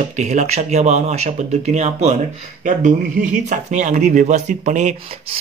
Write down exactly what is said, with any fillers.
शकते हे लक्षात घ्या बाळांनो. अशा पद्धतीने आपण या दोन्हीही चाचणी अगदी व्यवस्थितपणे